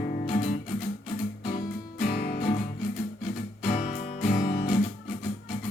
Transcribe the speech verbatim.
(no speech)